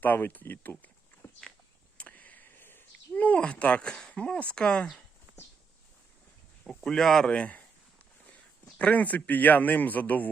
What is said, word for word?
ставити її тут. Ну, а так, маска, окуляри. В принципі, я ним задоволений.